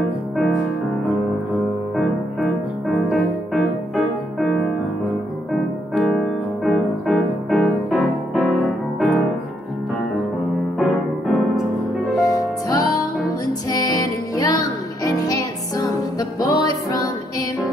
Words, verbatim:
Tall and tan and young and handsome, the boy from